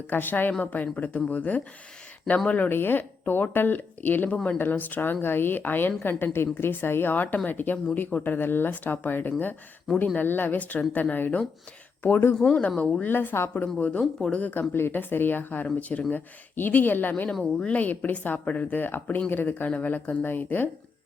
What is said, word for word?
கஷாயமாக பயன்படுத்தும் போது நம்மளுடைய டோட்டல் எலும்பு மண்டலம் ஸ்ட்ராங் ஆகி அயன் கண்டென்ட் இன்க்ரீஸ் ஆகி ஆட்டோமேட்டிக்காக முடி கொட்டுறதெல்லாம் ஸ்டாப் ஆகிடுங்க. முடி நல்லாவே ஸ்ட்ரென்தன் ஆகிடும். பொடுகும் நம்ம உள்ளே சாப்பிடும்போதும் பொடுகு கம்ப்ளீட்டாக சரியாக ஆரம்பிச்சிருங்க. இது எல்லாமே நம்ம உள்ளே எப்படி சாப்பிட்றது அப்படிங்கிறதுக்கான விளக்கம் தான் இது.